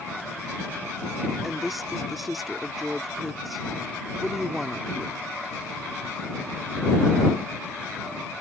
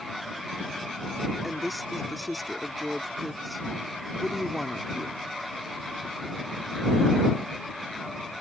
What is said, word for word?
And this is the sister of George Pitts. What do you want up here?